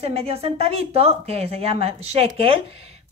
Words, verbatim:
medio centavito, que se llama shekel,